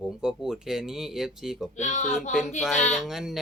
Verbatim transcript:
ผมก็พูดแค่นี้ เอฟ ซี ก็เป็นฟืนเป็นไฟอย่างนั้น